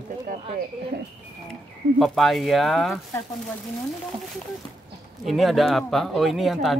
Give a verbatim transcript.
Papaya. Ini ada apa? Oh, ini yang tadi.